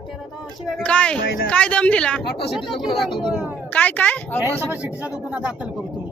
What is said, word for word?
काय काय दम दिला? काय काय